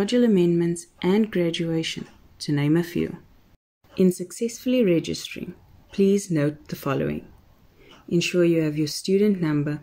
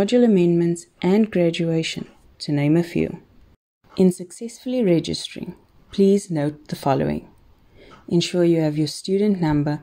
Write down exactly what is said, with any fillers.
module amendments, and graduation, to name a few. In successfully registering, please note the following. Ensure you have your student number